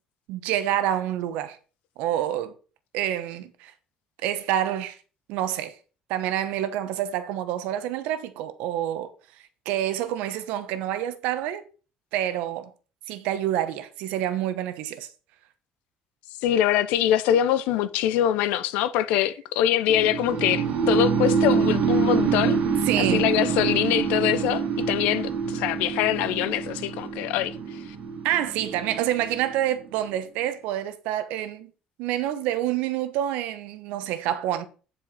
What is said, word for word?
llegar a un lugar o em, estar, no sé, también a mí lo que me pasa es estar como dos horas en el tráfico o que eso, como dices tú, aunque no vayas tarde, pero sí te ayudaría, sí sería muy beneficioso. Sí, la verdad, sí, y gastaríamos muchísimo menos, ¿no? Porque hoy en día ya como que todo cuesta un, un montón, así la Sí. gasolina y todo eso, y también, o sea, viajar en aviones, así como que, ay, Ah, sí, también. O sea, imagínate de donde estés poder estar en menos de un minuto en, no sé, Japón.